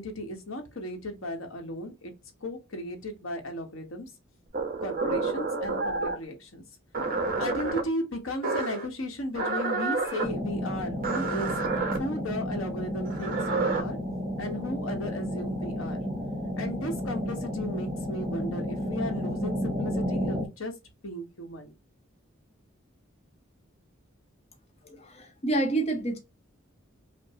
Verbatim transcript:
Entity is not created by the alone, it's co-created by algorithms, corporations and public reactions. Identity becomes a negotiation between we say we are, who is who the algorithm thinks we are, and who others assume we are. And this complexity makes me wonder if we are losing simplicity of just being human. The idea that